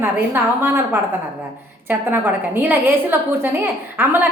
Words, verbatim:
ఎన్ని అవమానాలు పడుతున్నారు చెత్తనా కొడక నీలా ఏసీలో కూర్చొని అమ్మలా